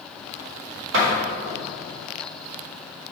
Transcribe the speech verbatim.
(no speech)